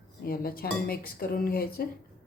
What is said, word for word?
याला छान मिक्स करून घ्यायचं.